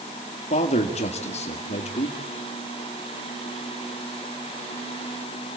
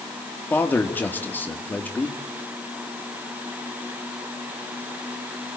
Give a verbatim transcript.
"Father, Justice," said Fledgeby.